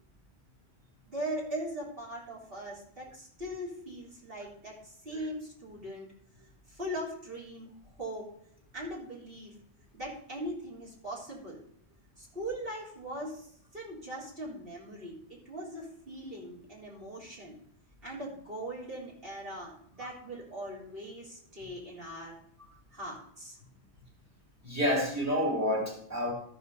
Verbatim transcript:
There is a part of us that still feels like that same student, full of dream, hope, and a belief that anything is possible. School life wasn't just a memory, it was a feeling, an emotion, and a golden era that will always stay in our hearts. Yes, you know what? Uh,